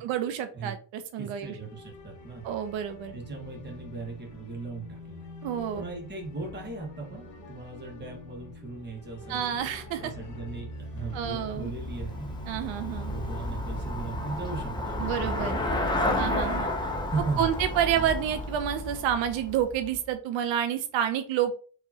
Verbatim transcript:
घडू शकतात, प्रसंग येऊ शकतात. घडू शकतात ना. हो, बरोबर. त्याच्यामुळे त्यांनी बॅरिकेड वगैरे लावून टाकलेलं आहे. हो. पुन्हा इथे एक बोट आहे आता पण. तुम्हाला जर डॅममधून फिरून यायचं असेल, हां. त्यासाठी त्यांनी अ, बोट हो. ठेवलेली आहे. हां, हां, हां. मुलांना पैसे दिले आपण जाऊ शकतो. बरोबर. हां, हां, हां. मग कोणते पर्यावरणीय किंवा मस्त सामाजिक धोके दिसतात तुम्हाला आणि स्थानिक लोक